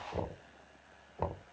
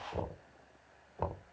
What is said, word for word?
(no speech)